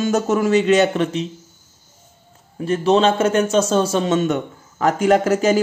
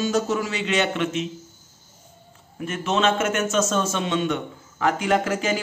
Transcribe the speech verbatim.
संबंध करून वेगळी आकृती, म्हणजे दोन आकृत्यांचा सहसंबंध, आतील आकृती आणि